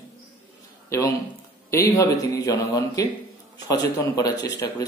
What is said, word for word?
এবং এইভাবে তিনি জনগণকে সচেতন করার চেষ্টা করেছেন।